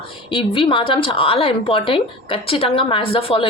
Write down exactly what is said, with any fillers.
ఇవి మాత్రం చాలా ఇంపార్టెంట్. ఖచ్చితంగా మ్యాచ్ ద ఫాలోయింగ్